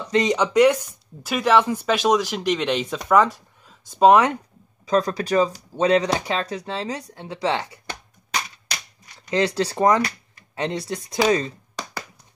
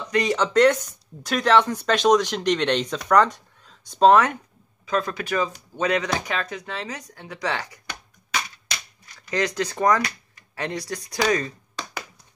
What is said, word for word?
The Abyss two thousand Special Edition D V D. The front, spine, profile picture of whatever that character's name is, and the back. Here's disc one, and here's disc two.